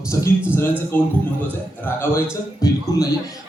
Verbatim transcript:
सखींचं सगळ्यांचं कौल खूप महत्वाचं आहे, रागावायचं बिलकुल नाहीये.